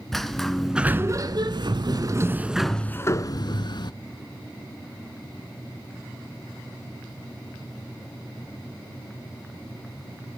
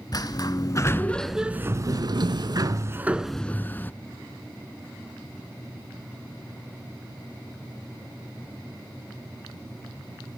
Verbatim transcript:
(no speech)